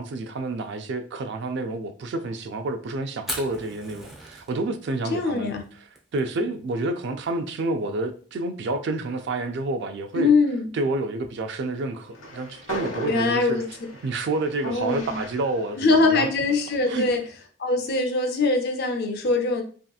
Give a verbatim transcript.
自己他们哪一些课堂上内容我不是很喜欢或者不是很享受的这些内容，我都会分享给他们。对，所以我觉得可能他们听了我的这种比较真诚的发言之后吧，也会对我有一个比较深的认可。然后他们也不会觉得是你说的这个好像打击到我了。还真是，对。哦，所以说确实就像你说这种